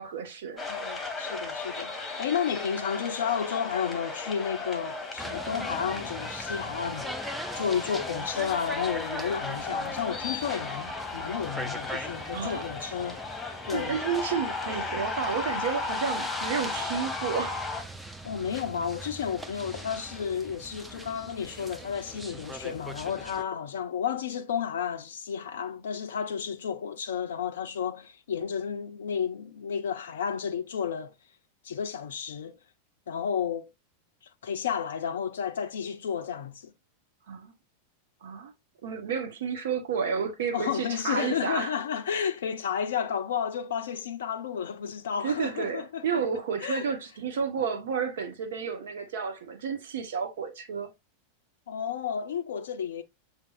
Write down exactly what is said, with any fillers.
合适。是的，是的。哎，那你平常就是澳洲还有没有去那个东海岸或者西海岸坐一坐火车啊，还有游泳一下？像我听说你你们有坐火车，对，但是很国吧，我感觉我好像没有听过。哦，没有吗？我之前我朋友他是也是就刚刚跟你说的，他在悉尼留学嘛，然后他好像我忘记是东海岸还是西海岸，但是他就是坐火车，然后他说沿着那那个海岸这里坐了几个小时，然后可以下来，然后再再继续坐这样子。啊啊！我没有听说过哎，我可以回去查一下。哦、可以查一下，搞不好就发现新大陆了，不知道。对对对，因为我火车就只听说过墨尔本这边有那个叫什么蒸汽小火车。哦，英国这里